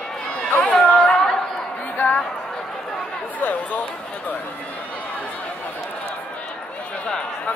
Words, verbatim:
第一个。不是，我说那个。决赛。